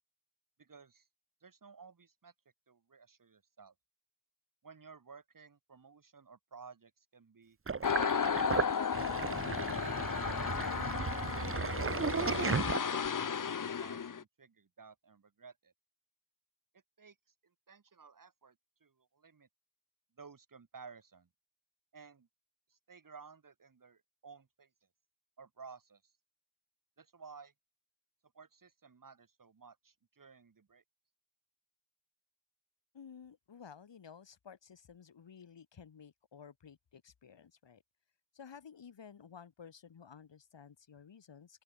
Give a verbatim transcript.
because there's no obvious metric to reassure yourself. When you're working, promotion or projects can be and figure it out and regret it. It takes intentional effort to limit those comparisons and stay grounded in their own phases or process. That's why support system matters so much during the breaks. Mm, well, you know, support systems really can make or break the experience, right? So having even one person who understands your reasons